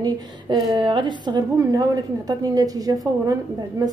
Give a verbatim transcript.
يعني آه غادي تستغربوا منها، ولكن عطاتني النتيجه فورا بعد ما